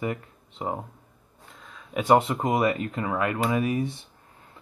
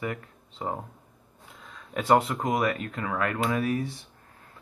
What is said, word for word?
stick. So it's also cool that you can ride one of these.